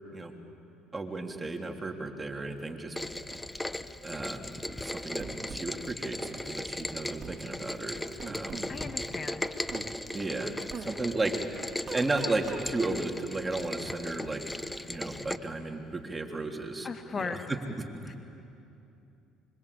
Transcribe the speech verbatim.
you know, a Wednesday, not for her birthday or anything, just uh, something that she would appreciate, something that she knows I'm thinking about her. Um, I understand. yeah, something like, and not like too over the, like I don't want to send her like, you know, a diamond bouquet of roses. Of You course. know.